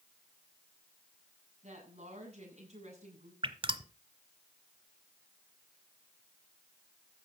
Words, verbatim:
that large and interesting group